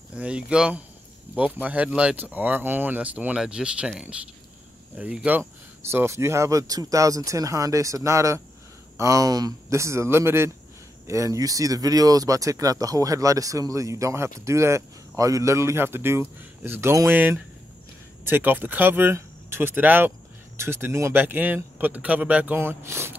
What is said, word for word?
There you go. Both my headlights are on. That's the one I just changed. There you go. So if you have a two thousand ten Hyundai Sonata, um, this is a limited, and you see the videos about taking out the whole headlight assembly, you don't have to do that. All you literally have to do is go in, take off the cover, twist it out, twist the new one back in, put the cover back on,